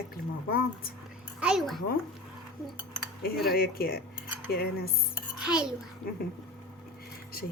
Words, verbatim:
اكل مع بعض. ايوه اهو. ايه رايك يا يا انس؟ حلوه.